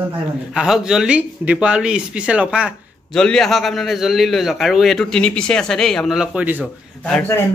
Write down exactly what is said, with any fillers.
আহক জলদি Deepavali special offer জলদি আহক আপোনালোকে জলদি লৈ যাওক আৰু এটো তিনি পিছে আছে দেই আপোনালোক কৈ দিছো